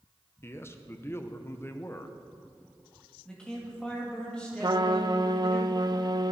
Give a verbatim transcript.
He asked the dealer who they were. The campfire burned steadily.